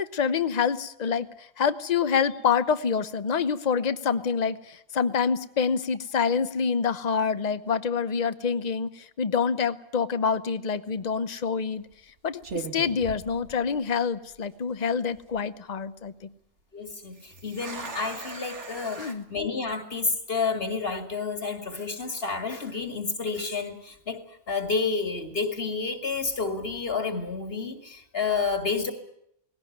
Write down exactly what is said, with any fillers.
Traveling helps like helps you help part of yourself. Now you forget something, like sometimes pain sits silently in the heart, like whatever we are thinking we don't have, talk about it, like we don't show it, but it stayed there. No, traveling helps like to help that quiet heart, I think. Yes, sir. Even I feel like uh, many artists, uh, many writers, and professionals travel to gain inspiration. Like uh, they they create a story or a movie uh, based